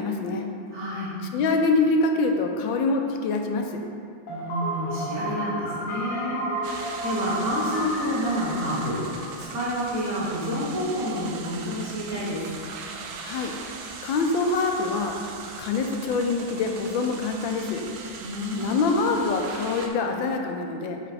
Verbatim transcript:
いますね。仕上げに振りかけると香りも引き立ちます。うん、仕上げなんですね。では、乾燥と生のハーブ、使い分けや保存方法の工夫を知りたいです。はい。乾燥ハーブは加熱調理向きで保存も簡単です。生ハーブは香りが鮮やかなので、